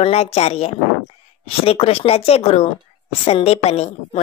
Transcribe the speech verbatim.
Dronacharya, श्रीकृष्णाचे Guru Sandipani